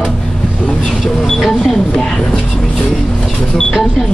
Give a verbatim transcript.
감사합니다. 감사합니다.